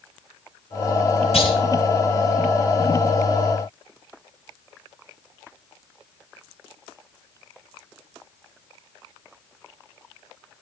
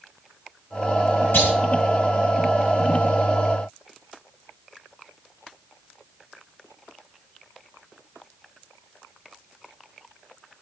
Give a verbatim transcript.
(no speech)